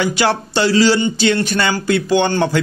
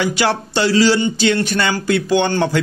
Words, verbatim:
បញ្ចប់ទៅលឿនជាងឆ្នាំពីរពាន់ម្ភៃ